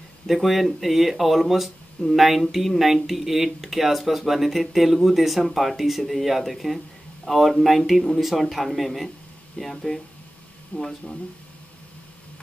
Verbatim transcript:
देखो ये ये ऑलमोस्ट नाइनटीन नाइंटी एट के आसपास बने थे, तेलुगु देशम पार्टी से थे, याद रखें। और नाइनटीन उन्नीस सौ अट्ठानवे में यहाँ पे हुआ